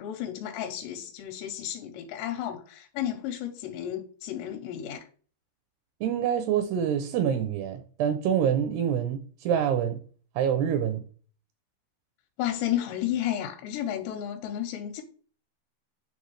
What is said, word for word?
如果说你这么爱学习，就是学习是你的一个爱好嘛，那你会说几门几门语言？应该说是四门语言，但中文、英文、西班牙文还有日文。哇塞，你好厉害呀！日文都能都能学，你这